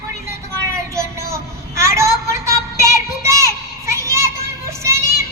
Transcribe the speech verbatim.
পরিণত করার জন্য আরো প্রতাপের বুকে সাইয়্যিদুল মুরসালিন